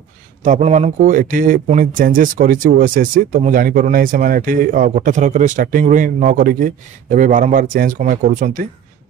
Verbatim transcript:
तो आपण मानकू एठी पुणी चेंजेस करिछि ओएसएससी तो मु जानि परु नै से माने एठी गोटे थरक स्टार्टिंग रु न करिकि एबे बारंबार चेंज कमे करूछंती